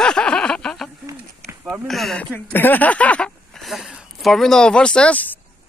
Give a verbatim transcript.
Firmino versus